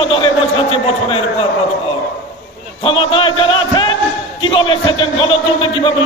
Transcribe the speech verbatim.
ধরে বসাচ্ছে বছরের পর বছর। ক্ষমতায় যারা আছেন কিভাবে এসেছেন, গণতন্ত্রে কিভাবে